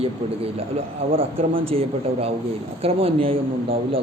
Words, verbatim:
ചെയ്യപ്പെടുകയില്ല, അല്ല അവർ അക്രമം ചെയ്യപ്പെട്ടവരാവുകയില്ല, അക്രമം അന്യായമൊന്നും ഉണ്ടാവില്ല.